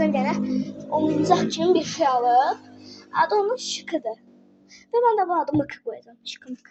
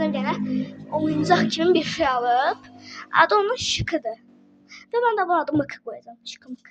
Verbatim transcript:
Gene oyuncak kimi bir şey alıp adı onun Şıkıdır. Ve ben de bu adı Mıkı koyacağım. Şıkı Mıkı.